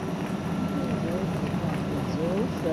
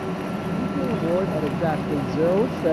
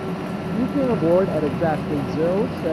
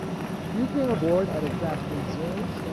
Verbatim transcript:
You came aboard at exactly zero seven.